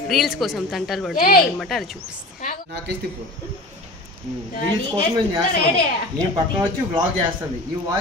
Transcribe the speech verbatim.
Reels కోసం తంటాలు పడుతున్నారు అనమాట, అది చూపిస్తాను. రీల్స్ కోసం నేను పక్కన వచ్చి వ్లాగ్ చేస్తుంది.